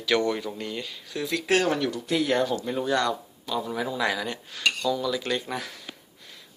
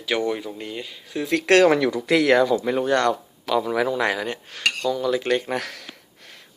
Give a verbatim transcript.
โจอยู่ตรงนี้คือฟิกเกอร์มันอยู่ทุกที่อะผมไม่รู้จะเอาเอามันไว้ตรงไหนแล้วเนี่ยห้องเล็กๆนะ